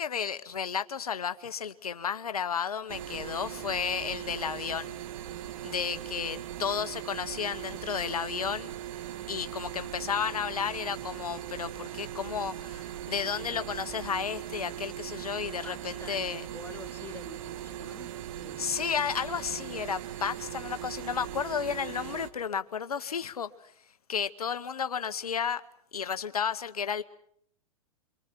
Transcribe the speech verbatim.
De Relatos Salvajes, el que más grabado me quedó fue el del avión, de que todos se conocían dentro del avión y como que empezaban a hablar y era como, pero ¿por qué? ¿Cómo? ¿De dónde lo conoces a este y aquel, qué sé yo? Y de repente... Sí, algo así, era Paxton, una cosa así, no me acuerdo bien el nombre, pero me acuerdo fijo que todo el mundo conocía y resultaba ser que era el